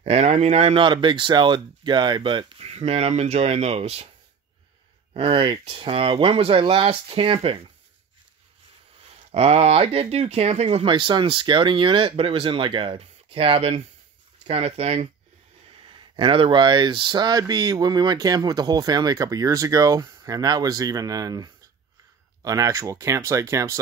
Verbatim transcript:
And I mean, I'm not a big salad guy, but man, I'm enjoying those. All right, uh, when was I last camping? Uh, I did do camping with my son's scouting unit, but it was in like a cabin kind of thing. And otherwise, I'd be when we went camping with the whole family a couple years ago, and that was even in an actual campsite campsite.